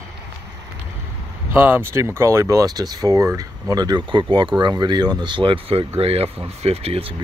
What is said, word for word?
Hi, I'm Steve McCauley, Bill Estes Ford. I want to do a quick walk around video on this Leadfoot Gray F one fifty. It's a